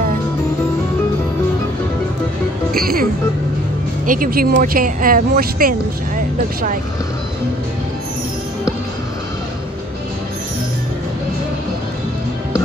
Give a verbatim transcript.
It gives you more uh, more spins, it looks like.